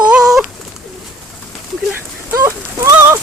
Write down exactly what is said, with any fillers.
Oh! Oh! Oh!